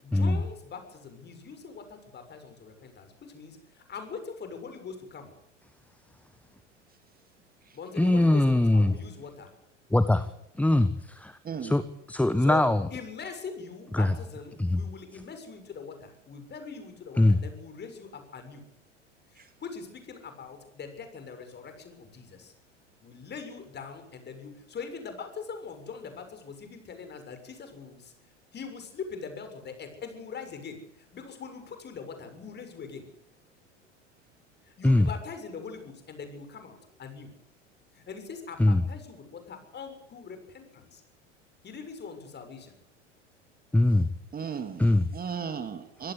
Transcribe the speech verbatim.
John's baptism, he's using water to baptize unto repentance, which means I'm waiting for the Holy Ghost to come. But until mm. the Holy Ghost comes, use water. Water. Mm. Mm. So, so, so now, immersing you, baptism, mm-hmm. we will immerse you into the water. We bury you into the water, mm. then we'll raise you up anew. Which is speaking about the death and the resurrection of Jesus. We lay you down and then you. So even the baptism of John the Baptist was even telling us that Jesus will, he will sleep in the belt of the earth and he will rise again. Because when we put you in the water, we will raise you again. You will mm. be baptized in the Holy Ghost and then you will come out anew. And he says, I mm. baptize you with water unto repentance. He didn't say unto salvation. Mm. Mm. Mm. Mm.